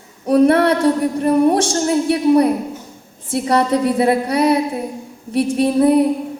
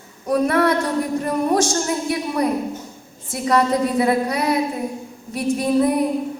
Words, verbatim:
У натовпі примушених, як ми, тікати від ракети, від війни,